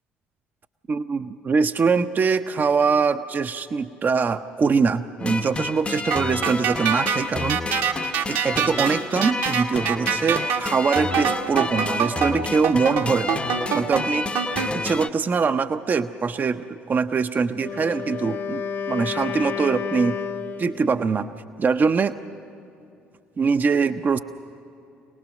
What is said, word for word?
উম রেস্টুরেন্টে খাওয়ার চেষ্টা করি না। যথাসম্ভব চেষ্টা করি রেস্টুরেন্টে যাতে না খাই। কারণ এ একে তো অনেক দাম, দ্বিতীয়ত হচ্ছে খাবারের টেস্ট ওরকম না। রেস্টুরেন্টে খেয়েও মন ভরে না। হয়তো আপনি ইচ্ছে করতেছে না রান্না করতে, পাশে কোনো একটা রেস্টুরেন্টে গিয়ে খাইলেন, কিন্তু উম মানে শান্তি মতো আপনি তৃপ্তি পাবেন না। যার জন্যে নিজে গ্রোস